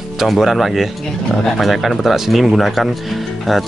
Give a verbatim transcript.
comboran Pak nggih. Kebanyakan peternak sini menggunakan uh,